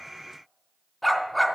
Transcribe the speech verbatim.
(no speech)